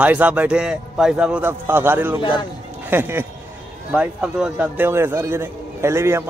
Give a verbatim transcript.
भाई साहब बैठे हैं, भाई साहब तो सारे लोग जानते हैं भाई साहब तो आप जानते होंगे सर जिन्हें पहले भी हम